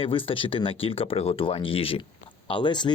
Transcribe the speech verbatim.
вистачити на кілька приготувань їжі. Але слід